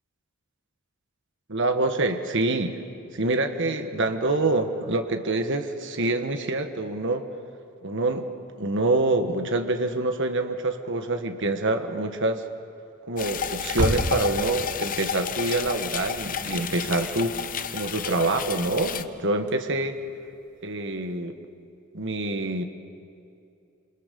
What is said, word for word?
Hola José, sí, sí, mira que dando lo que tú dices, sí es muy cierto, uno, uno, uno, muchas veces uno sueña muchas cosas y piensa muchas como opciones para uno empezar su vida laboral y, y empezar su, como su trabajo, ¿no? Yo empecé eh, mi